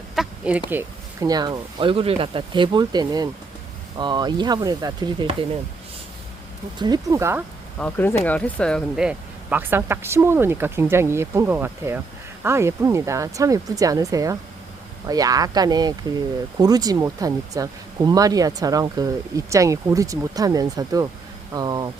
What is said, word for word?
딱 이렇게 그냥 얼굴을 갖다 대볼 때는 어, 이 화분에다 들이댈 때는 둘리쁜가? 어, 그런 생각을 했어요. 근데 막상 딱 심어 놓으니까 굉장히 예쁜 것 같아요. 아, 예쁩니다. 참 예쁘지 않으세요? 어, 약간의 그 고르지 못한 입장, 곰마리아처럼 그 입장이 고르지 못하면서도 어,